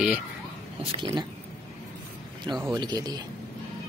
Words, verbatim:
ये इसकी ना होल के लिए